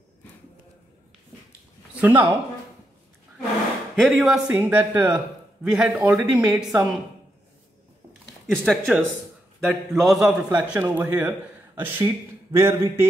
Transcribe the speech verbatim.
So now here you are seeing that uh, we had already made some structures, that laws of reflection over here, a sheet where we take